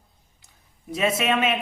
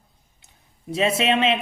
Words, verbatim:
जैसे हम